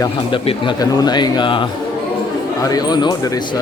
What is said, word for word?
Ang dapit nga kanunay nga ari ono there is